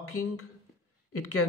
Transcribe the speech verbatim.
Talking, it can